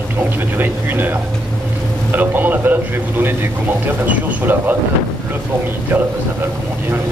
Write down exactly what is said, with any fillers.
Donc qui va durer une heure. Alors pendant la balade, je vais vous donner des commentaires bien sûr sur la rade, le port militaire, la base navale comme on dit.